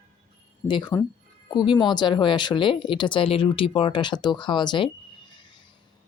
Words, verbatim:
দেখুন খুবই মজার হয় আসলে, এটা চাইলে রুটি পরোটার সাথেও খাওয়া যায়।